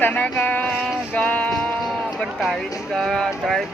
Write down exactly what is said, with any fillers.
Sana ka ga bantay ka drive